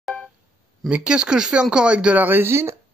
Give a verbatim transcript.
Mais qu'est-ce que je fais encore avec de la résine ?